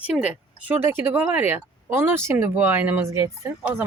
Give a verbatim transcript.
Şimdi şuradaki duba var ya. Onur şimdi bu aynamız geçsin. O zaman